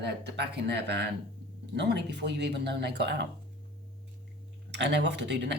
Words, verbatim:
They're back in their van, normally before you even know they got out. And they're off to do the next